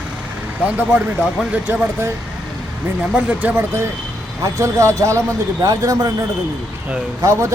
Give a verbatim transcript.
దాంతోపాటు మీ documents check చేయబడతాయి, మీ నెంబర్లు చెక్ చేయబడతాయి. యాక్చువల్గా చాలామందికి బ్యాడ్జ్ నెంబర్ అనేది ఉంటుంది కాకపోతే